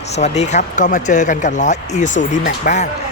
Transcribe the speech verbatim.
สวัสดีครับก็มาเจอกันกับล้อ Isuzu D-Max บ้าง